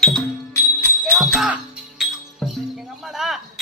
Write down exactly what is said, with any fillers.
எங்க அம்மா எங்க அம்மாடா